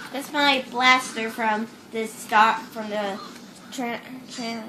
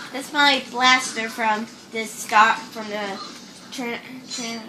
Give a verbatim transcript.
That's my blaster from the start from the train.